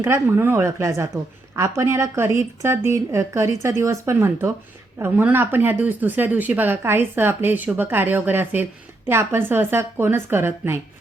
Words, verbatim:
संक्रांत म्हणून ओळखला जातो. आपण याला करीचा दिन करीचा दिवस पण म्हणतो. म्हणून आपण ह्या दिवस दुसऱ्या दिवशी बघा काहीच आपले शुभ कार्य वगैरे असेल ते आपण सहसा कोणच करत नाही.